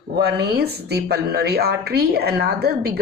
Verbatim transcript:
One is the pulmonary artery, another bigger